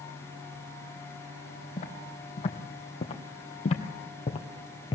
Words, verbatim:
(no speech)